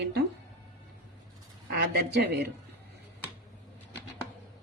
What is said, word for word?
ఆ దర్జా వేరు.